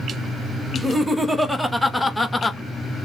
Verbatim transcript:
(no speech)